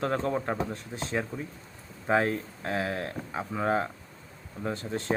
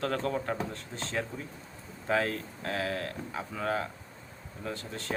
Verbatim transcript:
তাজা খবরটা আপনাদের সাথে শেয়ার করি, তাই আপনারা আপনাদের সাথে শেয়ার